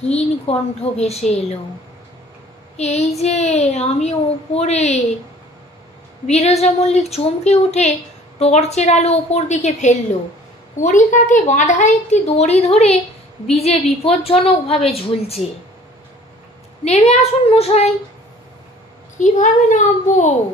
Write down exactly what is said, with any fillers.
ক্ষীণ কণ্ঠ ভেসে এলো, এই যে আমি ওপরে। বিরজা মল্লিক চমকে উঠে টর্চের আলো ওপর দিকে ফেলল। কড়িকাঠে বাঁধা একটি দড়ি ধরে বীজে বিপজ্জনকভাবে ঝুলছে। নেমে আসুন মশাই। কিভাবে নামবো?